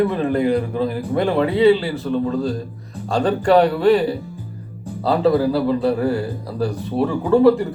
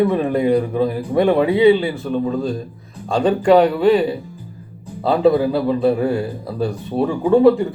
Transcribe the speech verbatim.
நிலையில் இருக்கிறோம், இதுக்கு மேலே வழியே இல்லைன்னு சொல்லும் பொழுது அதற்காகவே ஆண்டவர் என்ன பண்ணுறாரு, அந்த ஒரு குடும்பத்திற்கு